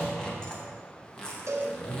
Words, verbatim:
(no speech)